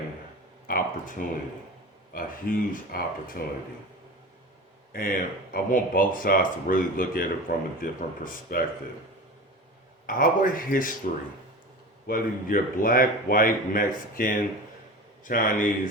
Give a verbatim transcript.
opportunity, a huge opportunity. And I want both sides to really look at it from a different perspective. Our history, whether you're black, white, Mexican, Chinese,